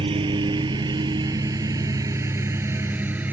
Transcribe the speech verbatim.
(no speech)